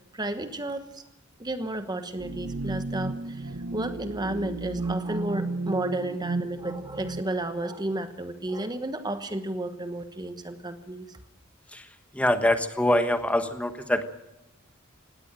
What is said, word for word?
Private jobs give more opportunities, plus, the work environment is often more modern and dynamic with flexible hours, team activities, and even the option to work remotely in some companies. Yeah, that's true. I have also noticed that